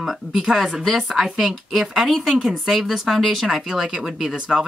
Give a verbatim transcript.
because this, I think, if anything can save this foundation, I feel like it would be this Velvet